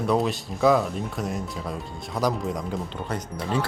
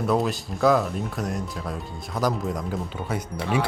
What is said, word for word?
넣고 계시니까 링크는 제가 여기 하단부에 남겨놓도록 하겠습니다. 링크